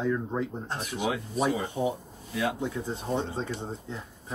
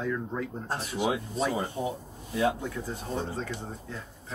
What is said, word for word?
iron bright when it's like right. white hot. Yeah. Like it's as hot, yeah. like it's a, yeah.